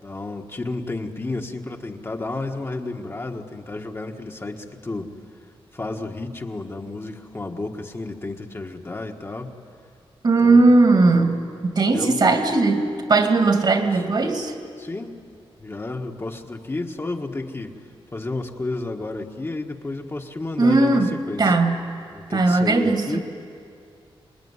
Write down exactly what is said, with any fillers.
Então, tira um tempinho assim pra tentar dar mais uma relembrada, tentar jogar naqueles sites que tu faz o ritmo da música com a boca, assim, ele tenta te ajudar e tal. Então, Hum, tem esse eu, site? Tu pode me mostrar ele depois? sim, já eu posso aqui, só eu vou ter que fazer umas coisas agora aqui, aí depois eu posso te mandar já na Hum, sequência. tá. Vou ter Tá, que eu sair agradeço. aqui.